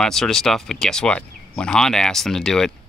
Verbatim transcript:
that sort of stuff. But guess what? When Honda asked them to do it,